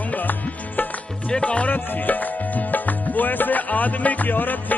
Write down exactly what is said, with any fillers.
एक औरत थी, वो ऐसे आदमी की औरत थी